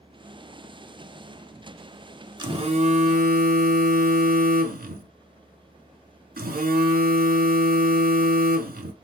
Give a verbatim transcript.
(no speech)